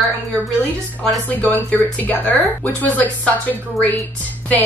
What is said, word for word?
and we were really just honestly going through it together, which was like such a great thing.